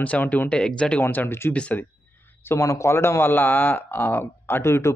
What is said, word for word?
One seventy ఉంటే ఎగ్జాక్ట్గా one seventy చూపిస్తుంది. సో మనం కొలడం వల్ల అటు ఇటు